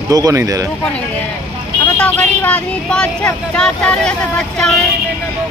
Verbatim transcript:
दो को नहीं दे रहे, दो को नहीं दे रहे। अब बताओ गरीब आदमी पाँच छः चार चार जैसे बच्चा है।